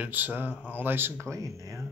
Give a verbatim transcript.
It's uh, all nice and clean, yeah.